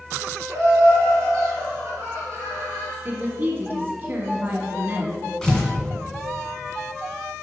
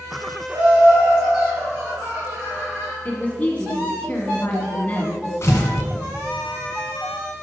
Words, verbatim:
It was easy and secure, provided the net.